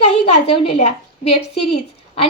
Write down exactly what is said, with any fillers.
काही गाजवलेल्या web series आणि